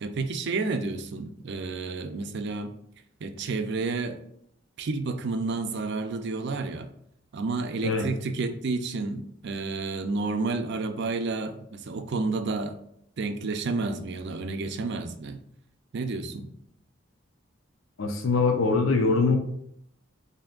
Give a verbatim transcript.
Ya peki şeye ne diyorsun? Ee, mesela ya çevreye pil bakımından zararlı diyorlar ya. Ama elektrik Evet. tükettiği için e, normal arabayla mesela o konuda da denkleşemez mi ya da öne geçemez mi? Ne diyorsun? Aslında bak orada da yorumu